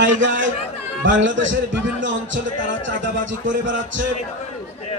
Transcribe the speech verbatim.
জায়গায় বাংলাদেশের বিভিন্ন অঞ্চলে তারা চাঁদাবাজি করে বেড়াচ্ছে।